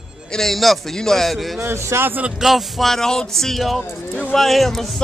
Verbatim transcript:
It ain't nothing. You know how it is. Man, shout out to the gunfighter, whole T O. You right here, Messiah.